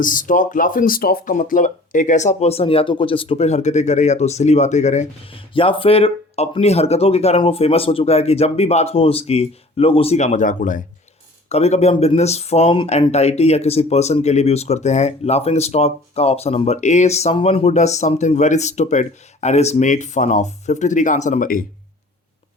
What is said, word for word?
Stock laughing stock का मतलब एक ऐसा पर्सन या तो कुछ स्टूपिड हरकतें करे या तो सिली बातें करे या फिर अपनी हरकतों के कारण वो फेमस हो चुका है कि जब भी बात हो उसकी लोग उसी का मजाक उड़ाएं। कभी कभी हम बिजनेस फर्म एंटाइटी या किसी पर्सन के लिए भी यूज़ करते हैं लाफिंग स्टॉक का option number A, someone who does something very stupid and is made fun of. Fifty three का आंसर नंबर ए।